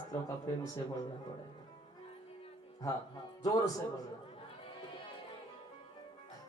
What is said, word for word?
शास्त्रों का प्रेम से बोलना पड़ेगा। हाँ जोर से बोलना।